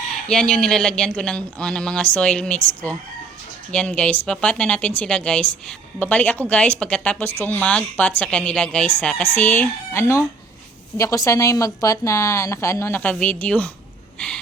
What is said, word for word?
Yan yung nilalagyan ko ng uh, mga soil mix ko. Yan guys, papat na natin sila guys. Babalik ako guys pagkatapos kong magpat sa kanila guys ha. Kasi ano, hindi ako sanay magpat na naka ano, naka video.